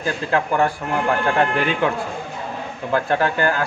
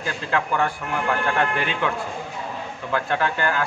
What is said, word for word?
pick up করার সময় বাচ্চাটা দেরি করছে, তো বাচ্চাটাকে